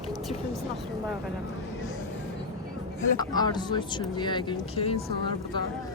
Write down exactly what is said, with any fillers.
Tripimizin axırında ayaq elədim. Arzu üçün yəqin ki, insanlar burada